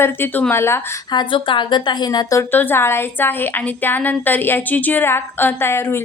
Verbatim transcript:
वरती तुम्हाला हा जो कागद आहे ना तर तो जाळायचा आहे आणि त्यानंतर याची जी राख तयार होईल